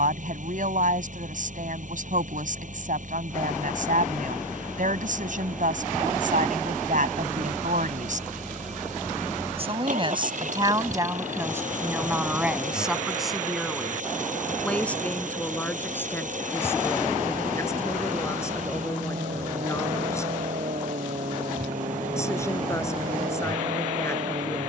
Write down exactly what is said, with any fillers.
had realized that a stand was hopeless except on Van Ness Avenue, their decision thus coinciding with that of the authorities. Salinas, a town down the coast near Monterey, suffered severely, the place being to a large extent destroyed, giving its total loss of over one million dollars. The decision thus coinciding with that of the